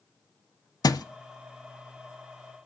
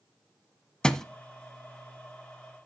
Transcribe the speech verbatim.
(no speech)